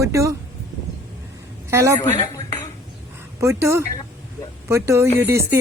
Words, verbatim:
Putu. Hello, Putu. Putu, you this